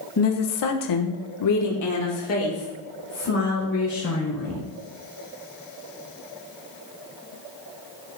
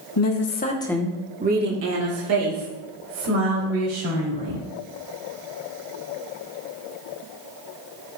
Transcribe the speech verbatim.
Missus Sutton, reading Anna's face, smiled reassuringly.